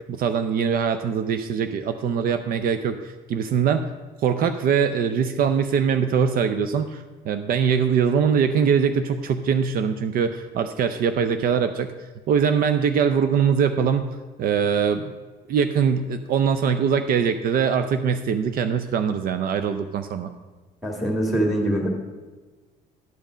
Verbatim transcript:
Bu tarz hani yeni bir hayatımızı değiştirecek atılımları yapmaya gerek yok gibisinden korkak ve e, risk almayı sevmeyen bir tavır sergiliyorsun. E, Ben ya- yazılımın da yakın gelecekte çok çökeceğini düşünüyorum. Çünkü artık her şeyi yapay zekalar yapacak. O yüzden bence gel vurgunumuzu yapalım. E, Yakın ondan sonraki uzak gelecekte de artık mesleğimizi kendimiz planlarız yani ayrıldıktan sonra. Yani senin de söylediğin gibi